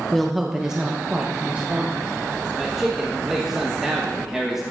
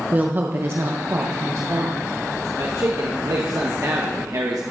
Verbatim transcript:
We'll hope it is not quite as bad. I think it makes sense having carries